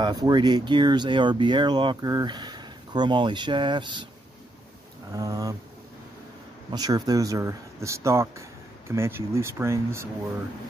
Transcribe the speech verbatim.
Uh, four eighty-eight gears, A R B air locker, chromoly shafts. Um, I'm not sure if those are the stock Comanche leaf springs or